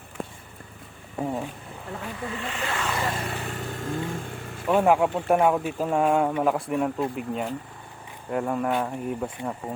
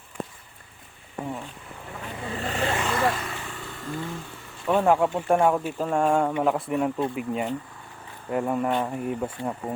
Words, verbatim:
Oo. Mm. Oh, nakapunta na ako dito na malakas din ang tubig niyan. Kaya lang nahihibas nga po.